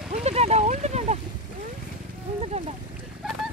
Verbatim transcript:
உழுந்துட்டாண்டா உழுந்துட்டாண்டா உழுந்துட்டாண்டா